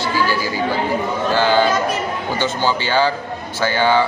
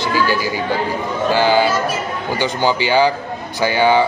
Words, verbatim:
jadi ribet gitu. Dan untuk semua pihak saya